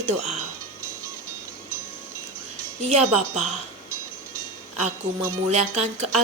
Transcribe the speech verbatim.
Doa. Ya Bapa, aku memuliakan keagungan